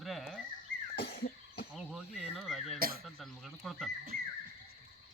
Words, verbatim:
ಅಂದರೆ ಅವ್ನು ಹೋಗಿ ಏನೋ ರಾಜ ಏನು ಮಾಡ್ತಾನೆ ತನ್ನ ಮಗಳನ್ನ ಕೊಡ್ತಾನೆ.